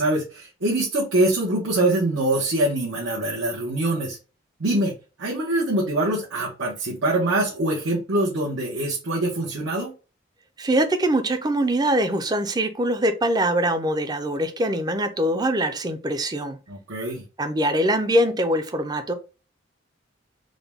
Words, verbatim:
¿sabes? He visto que esos grupos a veces no se animan a hablar en las reuniones. Dime, ¿hay maneras de motivarlos a participar más o ejemplos donde esto haya funcionado? Fíjate que muchas comunidades usan círculos de palabra o moderadores que animan a todos a hablar sin presión. Ok. Cambiar el ambiente o el formato